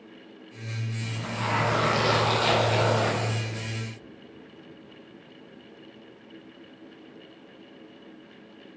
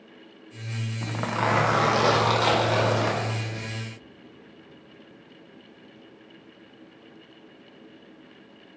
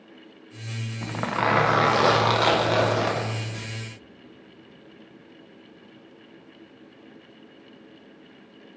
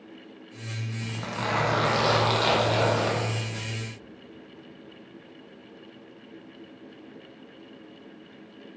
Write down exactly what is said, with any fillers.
(no speech)